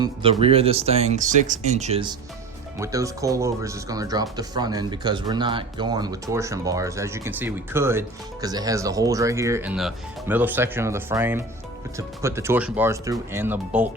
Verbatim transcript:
the rear of this thing six inches. With those coilovers, it's gonna drop the front end because we're not going with torsion bars. As you can see, we could, because it has the holes right here in the middle section of the frame to put the torsion bars through and the bolt